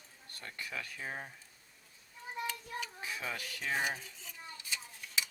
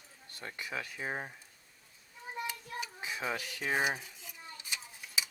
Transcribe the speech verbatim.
So I cut here, cut here,